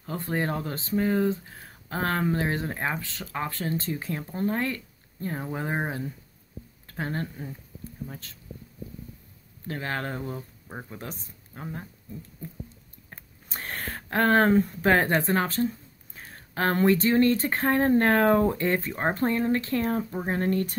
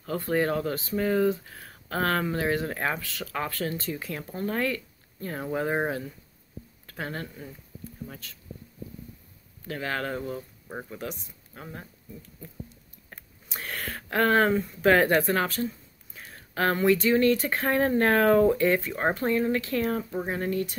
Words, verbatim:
hopefully it all goes smooth. Um, there is an option to camp all night, you know, weather and dependent, and how much Nevada will work with us on that. um, but that's an option. Um, we do need to kind of know if you are planning to camp, we're going to need to